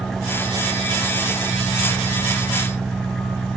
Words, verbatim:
(no speech)